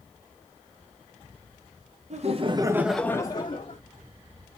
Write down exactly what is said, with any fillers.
(no speech)